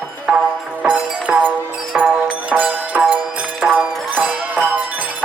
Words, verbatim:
(no speech)